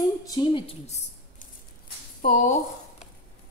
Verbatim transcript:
centímetros por